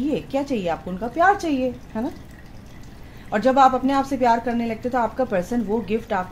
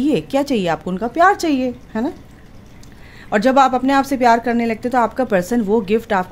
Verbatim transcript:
ये क्या चाहिए आपको, उनका प्यार चाहिए, है ना। और जब आप अपने आप से प्यार करने लगते तो आपका पर्सन वो गिफ्ट आप